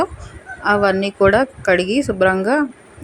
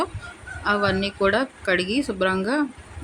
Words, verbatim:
అవన్నీ కూడా కడిగి శుభ్రంగా